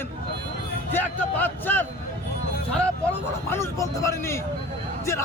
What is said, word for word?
যে একটা বাচ্চার সারা বড় বড় মানুষ বলতে পারেনি যে